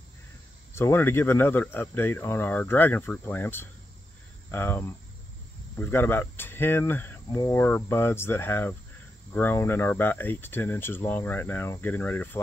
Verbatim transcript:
So I wanted to give another update on our dragon fruit plants. Um, we've got about ten more buds that have grown and are about eight to ten inches long right now, getting ready to fly.